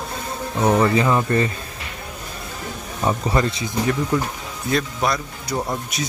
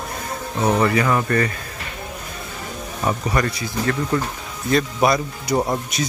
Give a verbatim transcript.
और यहाँ पे आपको हर एक चीज़, ये बिल्कुल ये बाहर जो अब चीज़